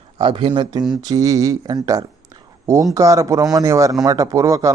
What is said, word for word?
అభినతుంచి అంటారు. ఓంకారపురం అనేవారు అన్నమాట పూర్వకాలం